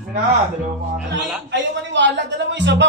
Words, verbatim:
Sige na nga, dalawa pa nga. Ayaw maniwala, dalawa isa ba?